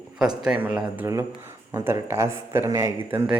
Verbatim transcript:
First time ಅಲ್ಲ, ಅದರಲ್ಲೂ ಒಂಥರ ಟಾಸ್ಕ್ ಥರನೇ ಆಗಿತ್ತು. ಅಂದರೆ